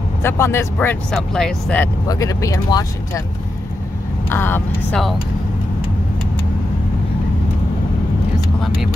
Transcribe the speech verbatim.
It's up on this bridge someplace that we're going to be in Washington. Um, so, here's Columbia.